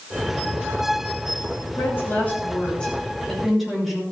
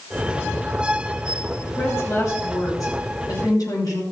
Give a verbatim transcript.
Fred's last words had been to enjoy